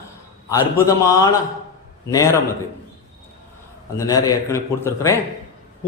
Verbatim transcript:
அற்புதமான நேரம் அது. அந்த நேரம் ஏற்கனவே கொடுத்துருக்குறேன்.